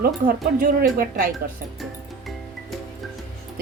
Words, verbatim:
लोग घर पर जरूर एक बार ट्राई कर सकते हो।